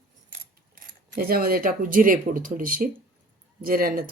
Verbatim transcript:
याच्यामध्ये टाकू जिरेपूड थोडीशी, जिऱ्यानं